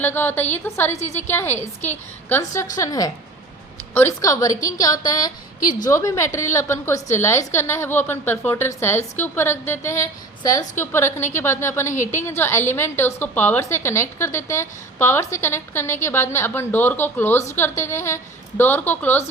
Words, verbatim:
लगा होता है। ये तो सारी चीज़ें क्या है, इसकी कंस्ट्रक्शन है। और इसका वर्किंग क्या होता है कि जो भी मटेरियल अपन को स्टेलाइज करना है वो अपन परफोर्टर सेल्स के ऊपर रख देते हैं। सेल्स के ऊपर रखने के बाद में अपन हीटिंग जो एलिमेंट है उसको पावर से कनेक्ट कर देते हैं। पावर से कनेक्ट करने के बाद में अपन डोर को क्लोज कर देते हैं। डोर को क्लोज